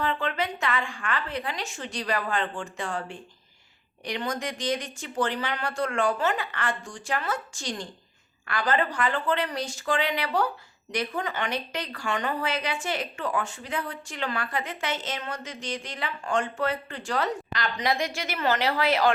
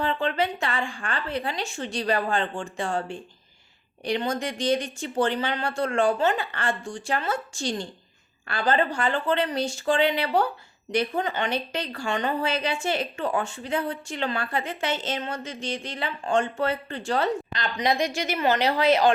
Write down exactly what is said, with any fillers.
ব্যবহার করবেন তার হাফ এখানে সুজি ব্যবহার করতে হবে। এর মধ্যে দিয়ে দিচ্ছি পরিমাণ মতো লবণ আর দু চামচ চিনি। আবারও ভালো করে মিক্স করে নেব। দেখুন অনেকটাই ঘন হয়ে গেছে, একটু অসুবিধা হচ্ছিল মাখাতে, তাই এর মধ্যে দিয়ে দিলাম অল্প একটু জল। আপনাদের যদি মনে হয়